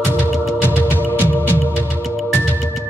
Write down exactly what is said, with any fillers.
(no speech)